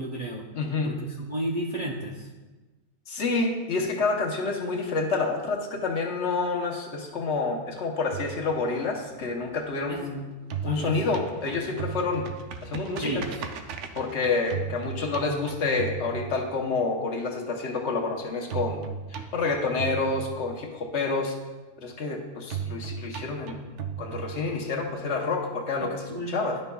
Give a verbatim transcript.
yo creo, porque Ujú. son muy diferentes. Sí, y es que cada canción es muy diferente a la otra. Es que también no, no es, es como, es como por así decirlo, gorilas, que nunca tuvieron Es, un, un sonido. Ellos siempre fueron, hacemos música. sí, Porque que a muchos no les guste ahorita el cómo Gorillaz está haciendo colaboraciones con, con reggaetoneros, con hip hoperos, pero es que pues, lo, hici- lo hicieron en- cuando recién iniciaron, pues era rock, porque era lo que se escuchaba.